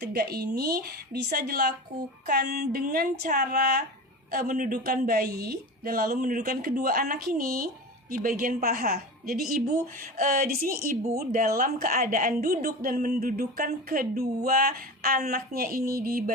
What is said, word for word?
tegak ini bisa dilakukan dengan cara e, menundukkan bayi dan lalu menundukkan kedua anak ini di bagian paha. Jadi ibu e, di sini ibu dalam keadaan duduk dan mendudukkan kedua anaknya ini di